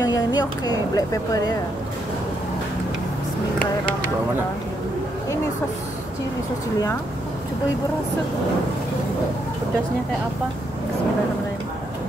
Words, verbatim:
Yang yang ni okey, black pepper dia. Bismillahirrahmanirrahim. Ini sos cili, sos cili ya. Coba ibu rasa pedasnya kayak apa. Bismillahirrahmanirrahim.